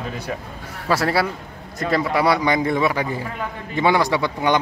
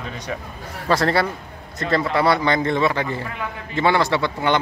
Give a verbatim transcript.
Indonesia. Mas, ini kan SEA Games pertama main di luar tadi. Gimana Mas dapat pengalaman